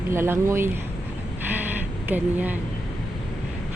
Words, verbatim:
lalangoy. Ganyan.